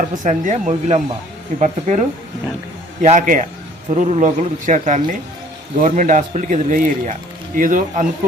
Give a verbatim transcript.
సంధ్య మొగిలమ్మ. మీ భర్త పేరు Yakaiah. Thorrur local rickshaw colony, government హాస్పిటల్కి ఎదురుగా ఏరియా. ఏదో అనుకో